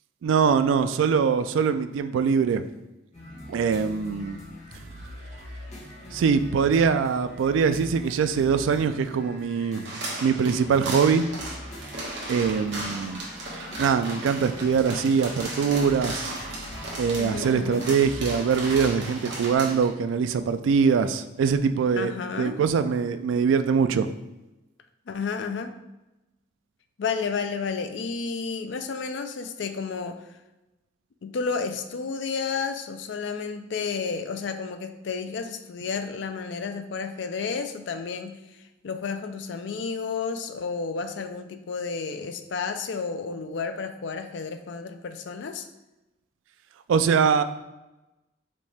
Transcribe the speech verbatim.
No, no, solo, solo en mi tiempo libre. Eh, sí, podría, podría decirse que ya hace dos años que es como mi, mi principal hobby. Eh, nada, me encanta estudiar así, aperturas, eh, hacer estrategia, ver videos de gente jugando que analiza partidas. Ese tipo de, de cosas me, me divierte mucho. Ajá, ajá. Vale, vale, vale. Y más o menos, este, como, ¿tú lo estudias o solamente, o sea, como que te dedicas a estudiar la manera de jugar ajedrez o también lo juegas con tus amigos o vas a algún tipo de espacio o lugar para jugar ajedrez con otras personas? O sea,